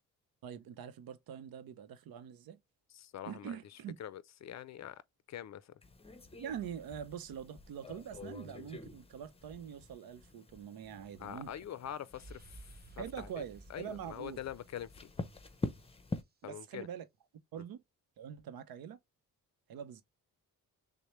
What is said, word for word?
طيب انت عارف البارت تايم ده بيبقى دخله عامل ازاي؟ الصراحة ما عنديش فكرة، بس يعني ع- كام مثلا؟ يعني آه، بص، لو ط- لو طبيب اسنان لا ممكن كبارت تايم يوصل ألف وتمنمية عادي ع- ممكن. ايوه هعرف اصرف، هيبقى هفتح بيت، كويس، هيبقى ايوه ما هو ده معقول. اللي انا بتكلم فيه. بس خلي فممكن. بالك م. برضو، لو انت معاك عيلة هيبقى بالظبط